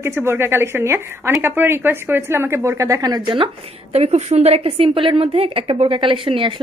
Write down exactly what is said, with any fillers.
কিছু বোরকা কালেকশন নিয়ে অনেক আপুরা রিকোয়েস্ট করেছিল আমাকে বোরকা দেখানোর জন্য, তো আমি খুব সুন্দর একটা সিম্পলের মধ্যে একটা বোরকা কালেকশন নিয়ে আসলাম।